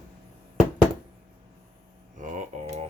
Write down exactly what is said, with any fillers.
Uh-oh.